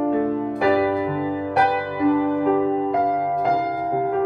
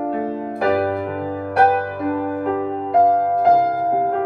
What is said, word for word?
(no speech)